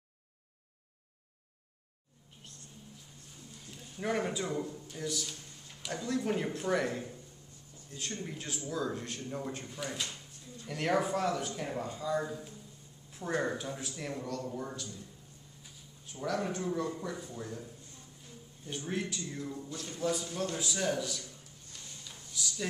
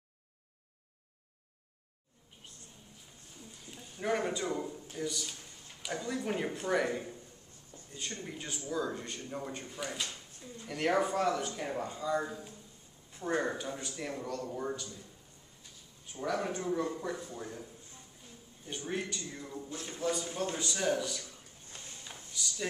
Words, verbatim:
You know what I'm going to do is, I believe when you pray, it shouldn't be just words. You should know what you're praying. And the Our Father is kind of a hard prayer to understand what all the words mean. So what I'm going to do real quick for you is read to you what the Blessed Mother says. Stay